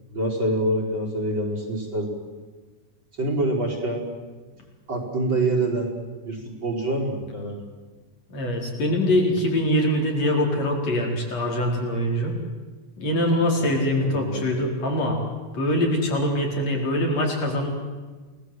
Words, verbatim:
Galatasaraylı olarak Galatasaray'a gelmesini isterdim. Senin böyle başka aklında yer eden bir futbolcu var mı? Fener? Evet, benim de iki bin yirmide Diego Perotti gelmişti, Arjantin oyuncu. İnanılmaz sevdiğim bir topçuydu ama böyle bir çalım yeteneği, böyle bir maç kazan